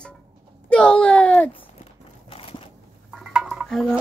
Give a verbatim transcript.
Donuts! I got